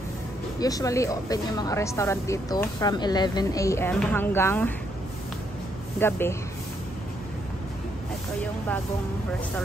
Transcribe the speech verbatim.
Usually open yung mga restaurant dito from eleven A M hanggang gabi. Ito yung bagong restaurant.